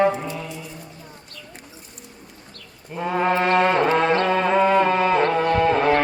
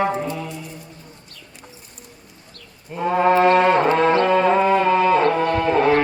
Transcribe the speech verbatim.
Oh